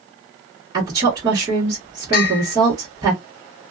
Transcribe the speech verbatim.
Add the chopped mushrooms, sprinkle with salt, pepper,